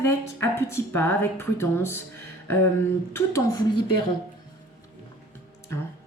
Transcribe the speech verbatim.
avec à petits pas, avec prudence, euh, tout en vous libérant. Hein.